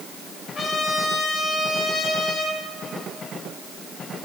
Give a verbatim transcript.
(no speech)